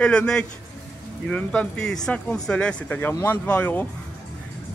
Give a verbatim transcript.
Et le mec, il veut même pas me payer cinquante soles, c'est-à-dire moins de vingt euros.